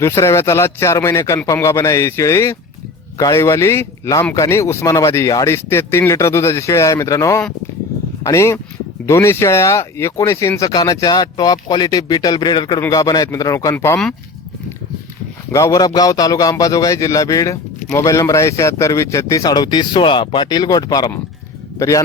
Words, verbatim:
दुसऱ्या वेताला चार महिने कन्फर्म गाभण आहे. शेळी काळीवाली लांब कानी उस्मानाबादी अडीच ते तीन लिटर दुधाची शेळी आहे मित्रांनो. आणि दोन्ही शेळ्या एकोणीस इंच कानाच्या टॉप क्वालिटी बीटल ब्रीडर कडून गाभण आहेत मित्रांनो कन्फर्म. गाव गोरबगाव तालुका अंबाजोगाई जिल्हा बीड. मोबाईल नंबर आहे शहात्तर वीस छत्तीस अडतीस सोळा. Patil goat farm. तर या